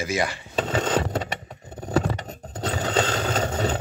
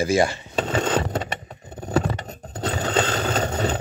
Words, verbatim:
via.